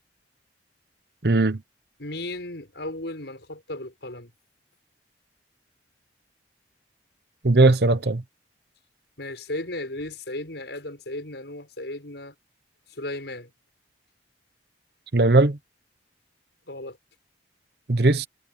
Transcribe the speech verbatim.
امم مين أول من خط بالقلم؟ اديني اختيارات طيب. ماشي، سيدنا إدريس، سيدنا آدم، سيدنا نوح، سيدنا سليمان. سليمان. غلط. ادريس.